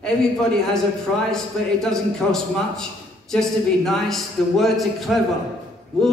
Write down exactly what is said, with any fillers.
Everybody has a price, but it doesn't cost much just to be nice. The words are clever.